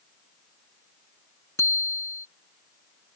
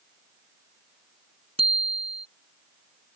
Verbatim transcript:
(no speech)